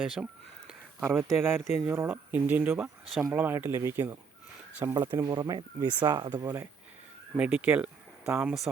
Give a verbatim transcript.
ഏകദേശം അറുപത്തേഴായിരത്തി അഞ്ഞൂറോളം ഇന്ത്യൻ രൂപ ശമ്പളമായിട്ട് ലഭിക്കുന്നു. ശമ്പളത്തിന് പുറമെ വിസ, അതുപോലെ മെഡിക്കൽ, താമസം